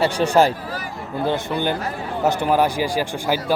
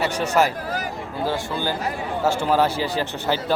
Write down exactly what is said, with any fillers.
একশো ষাট। বন্ধুরা শুনলেন, কাস্টমার আশি আশি একশো ষাট দাম।